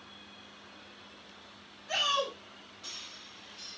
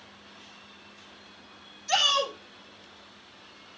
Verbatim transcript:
(no speech)